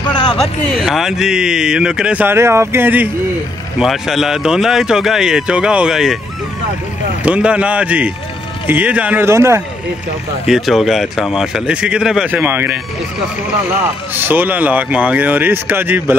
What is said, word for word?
हाँ जी, ये नुकरे सारे आपके हैं जी, जी। माशाल्लाह। धुंधा ही चोगा ही है, चोगा होगा ये, धुंधा ना जी। ये जानवर धुंधा है, ये चोगा। अच्छा माशाल्लाह। इसके कितने पैसे मांग रहे हैं? इसका सोलह लाख सोलह लाख मांगे। और इसका जी